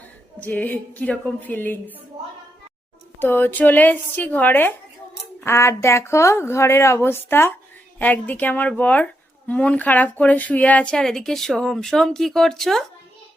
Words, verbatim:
যে কিরকম ফিলিংস। তো চলে এসছি ঘরে, আর দেখো ঘরের অবস্থা। একদিকে আমার বর মন খারাপ করে শুয়ে আছে, আর এদিকে সোহম। সোহম কি করছো?